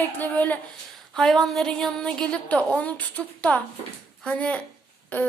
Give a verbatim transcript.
Sürekli böyle hayvanların yanına gelip de onu tutup da hani e,